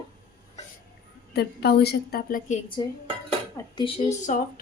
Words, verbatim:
तर पाहू शकता आपला केक जो आहे अतिशय सॉफ्ट